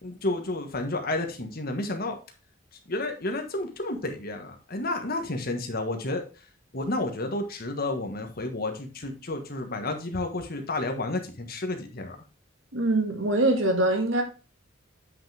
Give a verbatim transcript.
就就反正就挨得挺近的，没想到原来原来这么这么北边啊，哎，那那挺神奇的，我觉得我那我觉得都值得我们回国就就就就是买张机票过去大连玩个几天，吃个几天啊。嗯，我也觉得应该